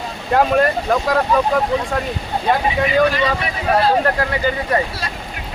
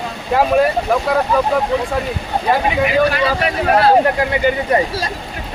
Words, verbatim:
त्यामुळे लवकरात लवकर पोलिसांनी या ठिकाणी येऊन बंद करणे गरजेचे आहे.